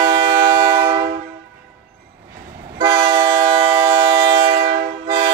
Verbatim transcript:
(no speech)